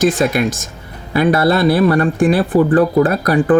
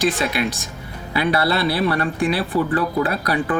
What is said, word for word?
Sixty seconds. And అలానే మనం తినే ఫుడ్లో కూడా కంట్రోల్